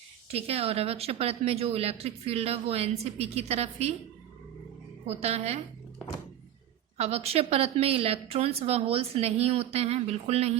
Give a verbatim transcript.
ठीक है। और अवक्षय परत में जो इलेक्ट्रिक फील्ड है वो एन से पी की तरफ ही होता है। अवक्षय परत में इलेक्ट्रॉन्स व होल्स नहीं होते हैं, बिल्कुल नहीं।